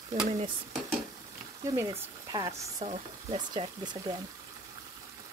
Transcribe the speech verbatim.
few minutes few minutes passed, so let's check this again.